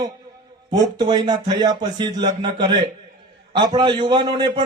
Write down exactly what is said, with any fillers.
પુખ્ત વયના થયા પછી જ લગ્ન કરે. આપણા યુવાનોને પણ